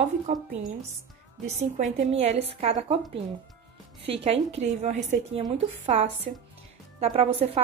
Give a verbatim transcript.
nove copinhos de cinquenta mililitros cada copinho. Fica incrível, uma receitinha muito fácil. Dá pra você fazer